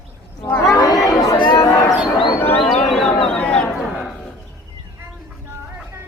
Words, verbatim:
Waalaikumsalam warahmatullahi wabarakatuh.